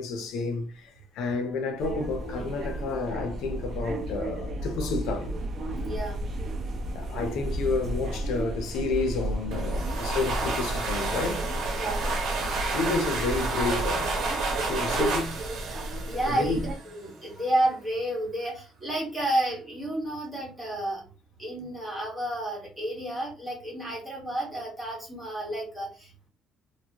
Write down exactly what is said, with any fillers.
is the same. And when I talk about Karnataka, I think about uh, Tipu Sultan. Yeah. I think you have watched uh, the series on uh, the story of Tipu Sultan, right? Yeah. Series is very great. Uh, in city, Yeah, it, many. they are brave. They like uh, you know that uh, in our area, like in Hyderabad, uh, Taj Mahal, like uh,